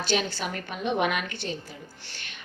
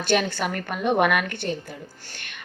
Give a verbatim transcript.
రాజ్యానికి సమీపంలో వనానికి చేరుతాడు.